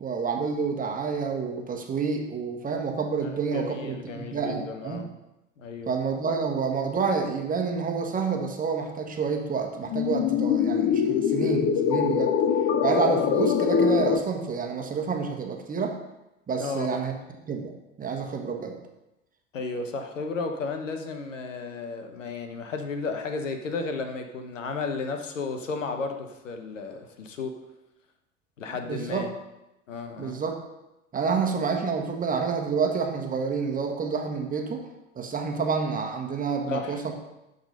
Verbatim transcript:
و- واعمل له دعايه وتسويق وفاهم واكبر الدنيا واكبر جميل البراند جميل بتاعي، جدا اه. فاهم؟ ايوه. فالموضوع هو موضوع يبان ان هو سهل، بس هو محتاج شويه وقت، محتاج وقت طو- يعني ش- سنين سنين بجد. بعيد عن الفلوس، كده كده اصلا في يعني مصاريفها مش هتبقى كتيره، بس يعني اه. هي خبره، هي عايزه خبره بجد. ايوه صح، خبرة. وكمان لازم آه، ما يعني ما حدش بيبدأ حاجة زي كده غير لما يكون عمل لنفسه سمعة برضو في ال- في السوق لحد ما. بالظبط. اه اه. بالظبط. يعني احنا سمعتنا المفروض بنعملها دلوقتي واحنا صغيرين، اللي هو كل واحد من بيته، بس احنا طبعا عندنا صح. بنتواصل